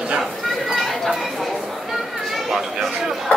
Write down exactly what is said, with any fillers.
八十这样。